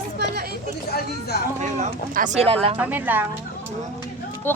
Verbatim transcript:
Ah, sila lang. Kami lang.